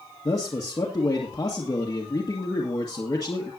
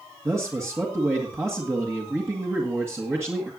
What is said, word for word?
Thus was swept away the possibility of reaping the reward so richly